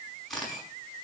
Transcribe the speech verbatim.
(no speech)